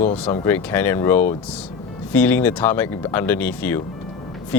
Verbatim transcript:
Some Great Canyon roads, feeling the tarmac underneath you.